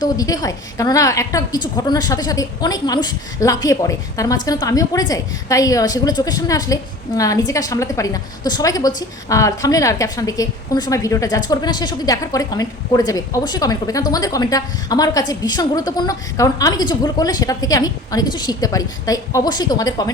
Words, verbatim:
তো দিতে হয়, কেননা একটা কিছু ঘটনার সাথে সাথে অনেক মানুষ লাফিয়ে পড়ে, তার মাঝখানে তো আমিও পড়ে যাই, তাই সেগুলো চোখের সামনে আসলে নিজেকে আর সামলাতে পারি না। তো সবাইকে বলছি থাম্বনেল আর ক্যাপশন দেখে কোনো সময় ভিডিওটা জাজ করবে না, শেষ অবধি দেখার পরে কমেন্ট করে যাবে, অবশ্যই কমেন্ট করবে, কারণ তোমাদের কমেন্টটা আমার কাছে ভীষণ গুরুত্বপূর্ণ, কারণ আমি কিছু ভুল করলে সেটার থেকে আমি অনেক কিছু শিখতে পারি, তাই অবশ্যই তোমাদের কমেন্ট